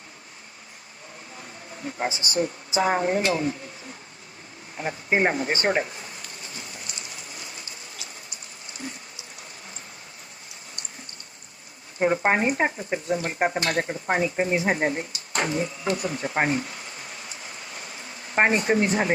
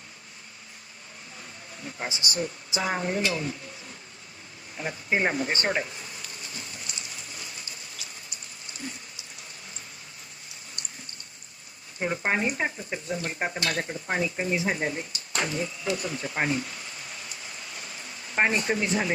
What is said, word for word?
असं सो चांगलं लावून घ्यायचं आणि आता तेलामध्ये सोडायचं. थोडं पाणी टाकलं तर जमेल का? आता माझ्याकडे पाणी कमी झालेलं आहे आणि दोन चमचे पाणी पाणी कमी झालं.